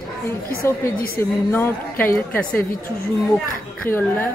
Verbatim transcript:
Et qui s'en peut dire, c'est mon oncle qui a servi toujours le mot créole là.